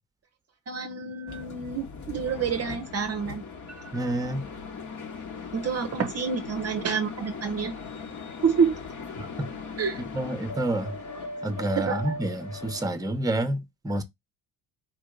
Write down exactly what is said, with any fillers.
Dengan dulu beda dengan sekarang kan. Hmm. Itu apa sih gitu, nggak ada masa depannya. itu itu agak ya susah juga mau